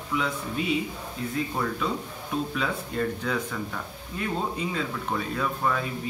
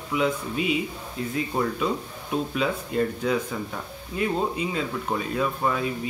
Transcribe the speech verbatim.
Plus V is equal to two plus edges ಅಂತ ನೀವು ಹಿಂಗೆ ನೆನ್ಪಿಟ್ಕೊಳ್ಳಿ. F I V